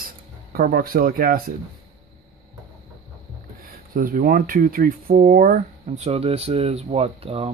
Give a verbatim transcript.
carboxylic acid. So this would be one, two, three, four, and so this is what? Um,